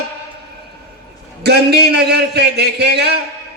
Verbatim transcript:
गांधीनगर से देखेगा